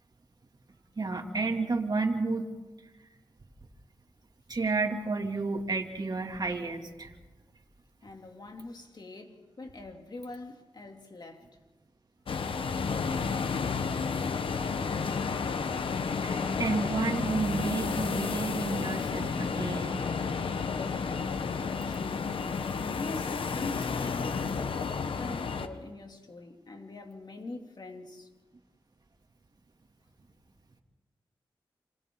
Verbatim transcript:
Yeah, and the one who cheered for you at your highest. And the one who stayed when everyone else left. And one who made you believe in yourself again. Yes, each friendship has a different role in your story, and we have many friends.